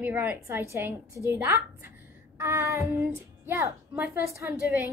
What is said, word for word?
It'll be very exciting to do that. And yeah, my first time doing